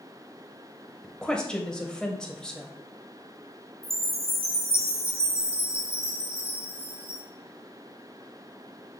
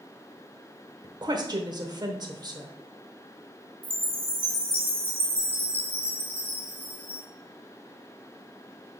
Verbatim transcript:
Question is offensive, sir.